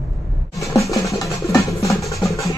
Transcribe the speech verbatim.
(no speech)